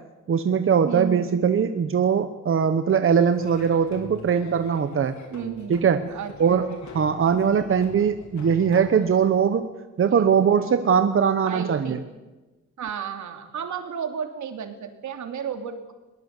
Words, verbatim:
उसमें क्या होता है बेसिकली जो आ, मतलब एल एल एम्स वगैरह होते हैं उनको ट्रेन करना होता है, ठीक है। और हाँ आने वाला टाइम भी यही है कि जो लोग देखो रोबोट से काम कराना आना चाहिए। हाँ हाँ, हम अब रोबोट नहीं बन सकते, हमें रोबोट